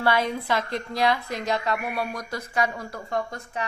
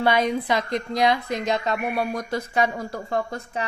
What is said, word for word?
main sakitnya sehingga kamu memutuskan untuk fokus ke